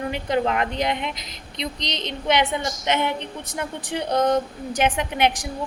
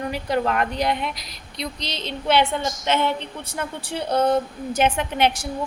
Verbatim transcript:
उन्होंने करवा दिया है, क्योंकि इनको ऐसा लगता है कि कुछ ना कुछ जैसा कनेक्शन वो